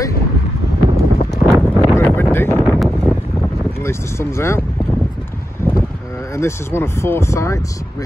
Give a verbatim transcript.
Very windy. At least the sun's out. Uh, and this is one of four sites.